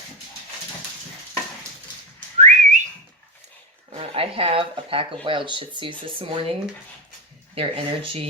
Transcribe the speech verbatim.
Uh, I have a pack of wild Shih Tzus this morning. Their energy